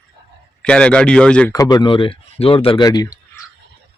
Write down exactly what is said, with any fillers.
ક્યારે ગાડીઓ આવી જાય ખબર ન રહે. જોરદાર ગાડીઓ.